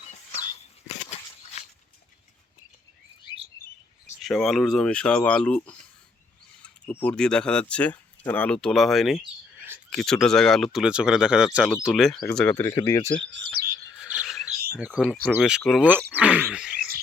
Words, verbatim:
সব আলুর জমি, সব আলু উপর দিয়ে দেখা যাচ্ছে। কারণ আলু তোলা হয়নি, কিছুটা জায়গা আলু তুলেছে, ওখানে দেখা যাচ্ছে আলু তুলে এক জায়গাতে রেখে দিয়েছে। এখন প্রবেশ করব।